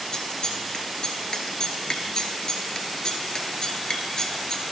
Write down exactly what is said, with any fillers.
(no speech)